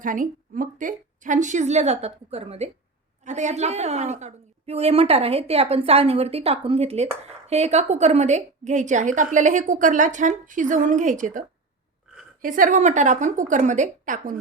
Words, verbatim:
खाणी, मग ते छान शिजल्या जातात कुकरमध्ये. आता यातलं आपण पाणी काढून पिवळे मटार आहे ते आपण चाळणीवरती टाकून घेतलेत. हे एका कुकरमध्ये घ्यायचे आहेत. आपल्याला हे कुकरला छान शिजवून घ्यायचे. तर हे सर्व मटार आपण कुकरमध्ये टाकून